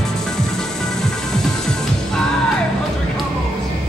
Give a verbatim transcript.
(no speech)